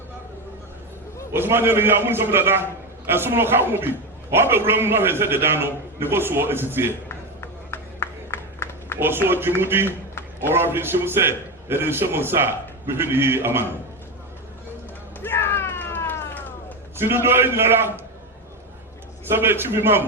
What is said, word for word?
Osman yɛ ya mun sabu dada ɛsum no ka ho bi o be wura mu no hwɛ sɛ dada no ne ko so esitie o so jimudi ora bi sim sɛ e de sim sa bi bi ni amana sidu do nyara sabe chibi mam